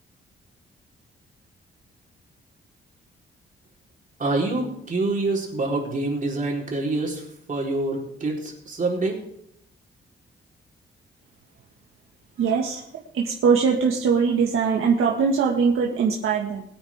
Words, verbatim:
Are you curious about game design careers for your kids someday? Yes, exposure to story design and problem solving could inspire them.